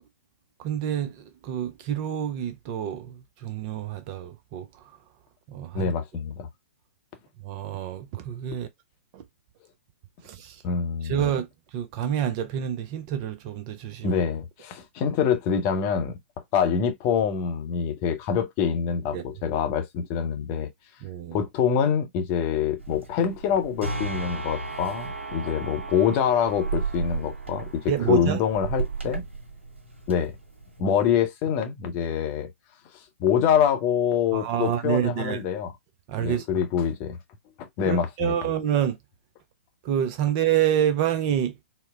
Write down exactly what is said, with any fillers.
근데 그 기록이 또 중요하다고 어, 네, 하죠. 맞습니다. 어, 그게 음, 제가 그 감이 안 잡히는데 힌트를 좀 더 주시면. 네. 힌트를 드리자면, 아까 유니폼이 되게 가볍게 네, 입는다고 제가 말씀드렸는데, 네, 보통은 이제 뭐 팬티라고 볼 수 있는 것과, 이제 뭐 모자라고 볼 수 있는 것과, 이제 예, 그 모자? 운동을 할 때, 네. 머리에 쓰는 이제 모자라고도 아, 네, 표현을 네, 하는데요. 네. 알겠습니다. 그리고 이제, 네, 맞습니다. 그러면은 그 상대방이